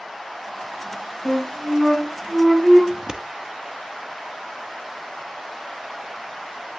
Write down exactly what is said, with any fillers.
(no speech)